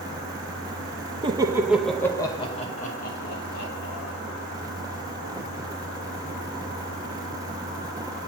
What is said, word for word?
(no speech)